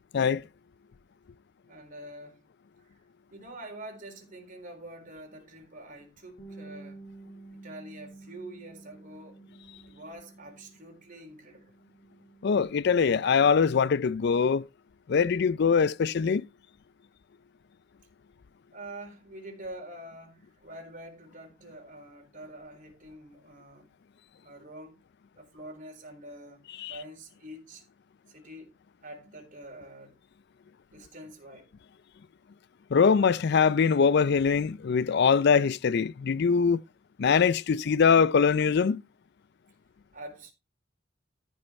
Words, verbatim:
Right. And uh, you know, I was just thinking about uh, the trip I took uh, Italy a few years ago. It was absolutely incredible. Oh, Italy. I always wanted to go. Where did you go especially? Uh, we did uh, uh, were were to that uh, tar uh, hitting uh, uh, Rome, the Florence and uh, Vines, each city had that uh, distance vibe. Rome must have been overwhelming with all the history. Did you manage to see the colonialism?